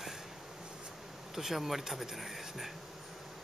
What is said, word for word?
今年はあんまり食べてないですね。